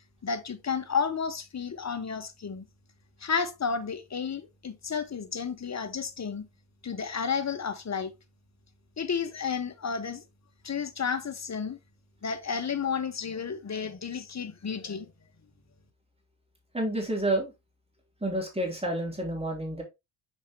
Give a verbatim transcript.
that you can almost feel on your skin. Has thought the air itself is gently adjusting to the arrival of light. It is in uh, this tree's transition that early mornings reveal their delicate beauty. And this is a you know scared silence in the morning that